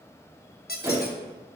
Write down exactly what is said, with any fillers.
(no speech)